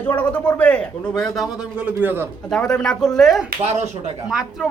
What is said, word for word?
জোড়া কত পড়বে? কোনো ভাইয়া দামাদামি করলে দুই হাজার, দামাদামি না করলে বারোশো টাকা মাত্র।